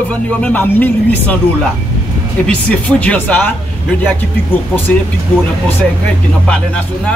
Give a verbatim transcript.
Vendu même à mille huit cents dollars. Et puis c'est fou de dire ça. Je dis à qui pico conseiller, pico dans le conseil grec qui n'a pas de national.